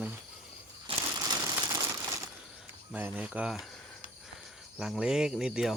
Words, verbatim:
แม่นี้ก็หลังเล็กนิดเดียว